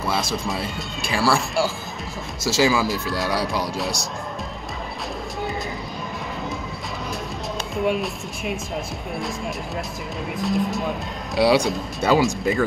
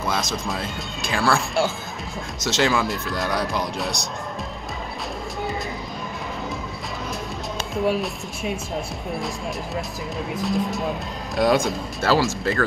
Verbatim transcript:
glass with my camera. Oh. So shame on me for that. I apologize. The one with the chainsaws you feel is not as resting, maybe it's a different one. Uh, that's a, that one's bigger.